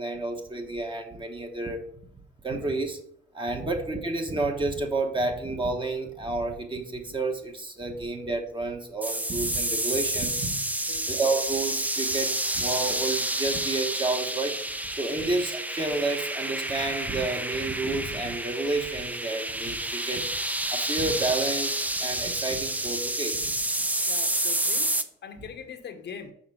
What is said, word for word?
and Australia and many other countries. And but cricket is not just about batting, bowling, or hitting sixers. It's a game that runs on rules and regulations. Without rules, cricket will, will just be a chaos, right? So in this section, let's understand the main rules and regulations that make cricket a fair, balanced, and exciting sport. Okay. Yeah, absolutely. And cricket is the game